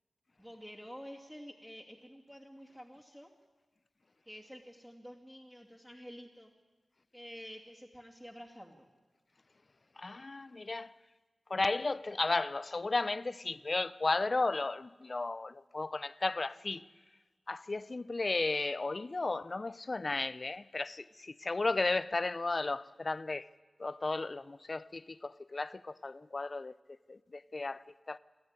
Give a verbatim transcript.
Bouguereau es el, eh, eh, tiene un cuadro muy famoso, que es el que son dos niños, dos angelitos, que, que se están así abrazando. Ah, mira, por ahí lo tengo. A ver, lo- seguramente si veo el cuadro lo, lo, lo puedo conectar, pero así, así a simple oído no me suena a él, ¿eh? Pero sí, sí, seguro que debe estar en uno de los grandes, o todos los museos típicos y clásicos, algún cuadro de este, de este artista.